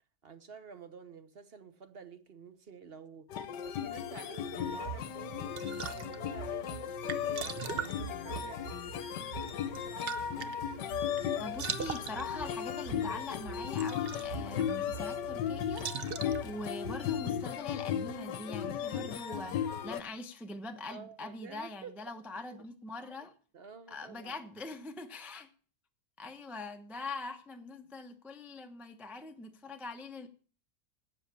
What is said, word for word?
عن شهر رمضان، المسلسل المفضل ليك ان انت لو اتفرجتي عليه من مرة تاني. بصي بصراحة الحاجات اللي بتعلق معايا قوي آه، مسلسلات تركية، وبرده المسلسلات اللي هي القديمة دي، يعني في برده لن أعيش في جلباب قلب اه أبي، ده بجد يعني ده لو اتعرض مية مرة اه آه، طبعا. بجد. أيوة، ده احنا بنفضل كل ما يتعرض نتفرج عليه